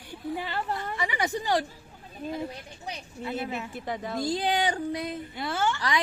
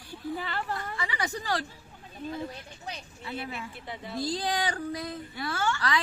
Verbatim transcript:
Inaabang. Ano nasunod? Ano ba? Kita daw. Bierne. Ay.